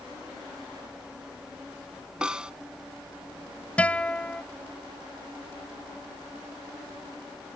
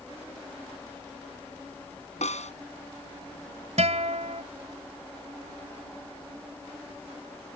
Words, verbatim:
(no speech)